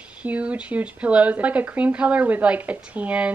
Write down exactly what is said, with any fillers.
huge, huge pillows. It's like a cream color with like a tan